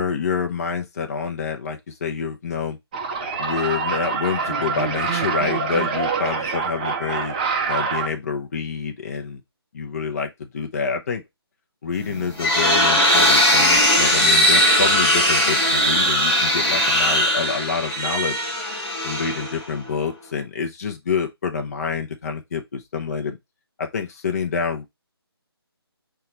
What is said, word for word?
your your mindset on that, like you say, you're no, you're not whimsical by nature, right? But you found yourself having a very, you know, being able to read, and you really like to do that. I think reading is a very important thing because I mean, there's so many different books to read, and you can get like a, knowl- a, a lot of knowledge from reading different books, and it's just good for the mind to kind of keep it stimulated. I think sitting down